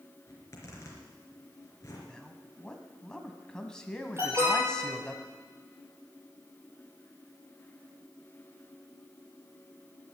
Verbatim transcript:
Now, what lover comes here with his eyes sealed up?